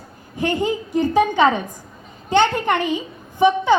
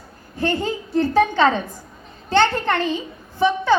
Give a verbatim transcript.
हेही कीर्तनकारच. त्या ठिकाणी फक्त